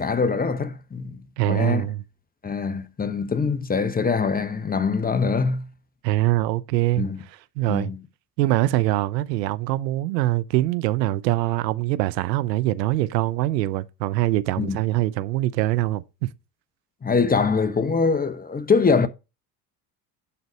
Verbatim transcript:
xã tôi là rất là thích À, Hội An, à, nên tính sẽ sẽ ra Hội An nằm đó nữa. à ok. Ừ. Ừ. Rồi. Nhưng mà ở Sài Gòn á, thì ông có muốn ờ, kiếm chỗ nào cho ông với bà xã không? Nãy giờ nói về con quá nhiều rồi. Còn hai vợ Ừ. chồng sao? Hai vợ chồng muốn đi chơi ở đâu không? Hai vợ chồng thì cũng ờ, trước giờ